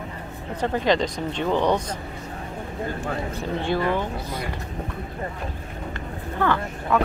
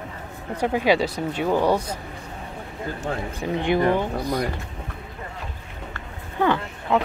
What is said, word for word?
What's over here? There's some jewels. It might. Some jewels. Yeah, it might. Huh.